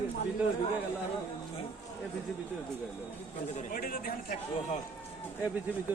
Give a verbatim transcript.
ভিতরে ঢুকে গেল আরো এ বিজি ভিতরে ঢুকে গেল ওইটা যদি ধ্যান থাকতো হ্যাঁ এ বিজি ভিতরে